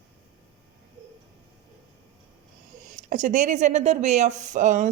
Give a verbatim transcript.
Achha, there is another way of uh,